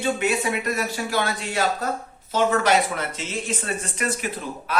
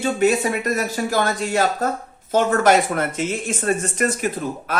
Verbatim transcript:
जो base emitter junction क्या होना चाहिए आपका, फॉरवर्ड बायस होना चाहिए। इस रेजिस्टेंस के थ्रू